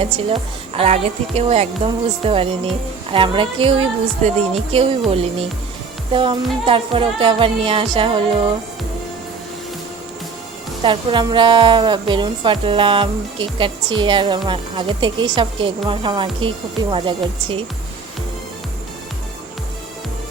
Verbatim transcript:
ছিল আর আগে থেকেও একদম বুঝতে পারিনি আর আমরা কেউই বুঝতে দিইনি, কেউই বলিনি। তো তারপর ওকে আবার নিয়ে আসা হলো। তারপর আমরা বেলুন ফাটালাম, কেক কাটছি আর আগে থেকেই সব কেক মাখামাখি খুবই মজা করছি।